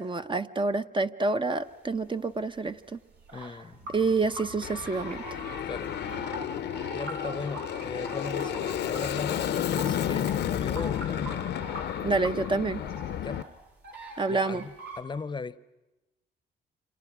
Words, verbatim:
como a esta hora hasta esta hora tengo tiempo para hacer esto. Mm. Y así sucesivamente. Claro. Ya no está bueno. Eh, bueno, Dale, yo también. Ya. Hablamos. Ya, hablamos, Gaby.